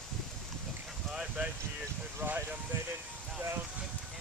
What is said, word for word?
I bet you you could ride them. They didn't sound